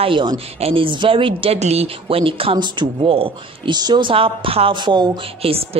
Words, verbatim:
iron and is very deadly when it comes to war. It shows how powerful his